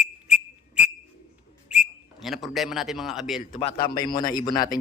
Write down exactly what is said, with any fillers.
Yan ang problema natin mga kabil. Tumatambay muna ibon natin